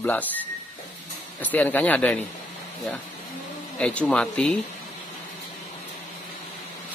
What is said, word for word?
belas. S T N K-nya ada ini, ya. E C U mati.